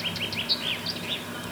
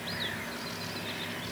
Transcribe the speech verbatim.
(no speech)